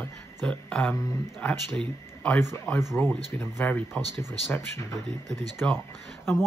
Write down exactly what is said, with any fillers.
that um, actually over, overall it's been a very positive reception that, he, that he's got. And